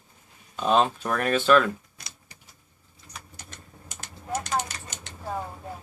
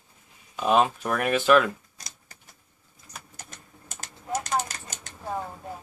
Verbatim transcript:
Um, so we're gonna get started.